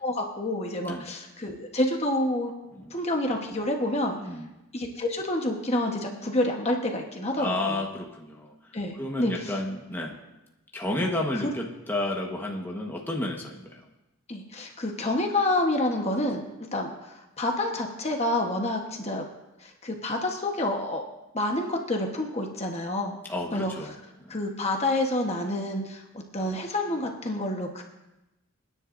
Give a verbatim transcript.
것 같고 이제 막 그 제주도 풍경이랑 비교를 해 보면 이게 제주도인지 오키나와인지 잘 구별이 안 갈 때가 있긴 아 하더라고요. 그렇군요. 예. 그러면 네. 약간 네. 경외감을 그 느꼈다라고 하는 거는 어떤 면에서인가요? 예. 그 경외감이라는 거는 일단 바다 자체가 워낙 진짜 그 바닷속에 어 많은 것들을 품고 있잖아요. 어 그래서 그렇죠. 그 바다에서 나는 어떤 해산물 같은 걸로 그